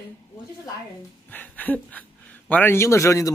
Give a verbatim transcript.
我就是男人。完了，你用的时候你怎么？